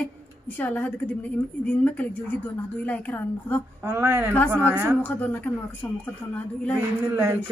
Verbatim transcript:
إن شاء الله هذا قدم دين مكة الجوجي دونا هذو إلهي كران مخضو والله كاسنا وكسر مخضونا كنا وكسر مخضونا هذو إلهي